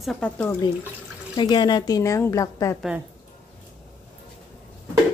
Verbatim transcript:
Sa patubig, lagyan natin ng black pepper.